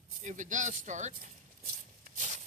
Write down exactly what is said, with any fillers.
if it does start,